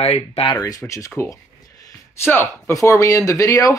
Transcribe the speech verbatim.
batteries, which is cool. So before we end the video,